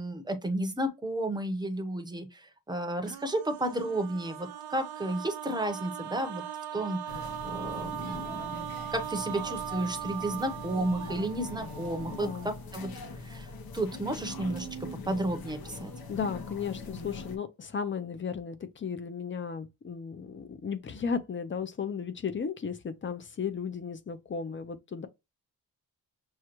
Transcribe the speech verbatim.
м, это незнакомые люди. Э, расскажи поподробнее, вот как, э, есть разница, да, вот в том, эм, как ты себя чувствуешь среди знакомых или незнакомых? Вот Да. как-то вот тут можешь немножечко поподробнее описать? Да, конечно. Слушай, ну, самые, наверное, такие для меня, м, неприятные, да, условно, вечеринки, если там все люди незнакомые. Вот туда